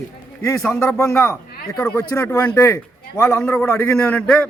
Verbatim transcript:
ఈ సందర్భంగా ఇక్కడికి వచ్చినటువంటి వాళ్ళందరూ కూడా అడిగింది ఏంటంటే